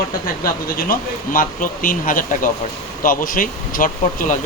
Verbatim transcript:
অফারটা থাকবে আপনাদের জন্য মাত্র তিন হাজার টাকা অফার। তো অবশ্যই ঝটপট চলে আসবে।